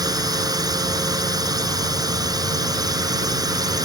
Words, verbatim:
(no speech)